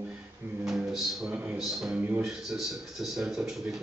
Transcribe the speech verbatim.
swoją, swoją miłość chce, chce serca człowieka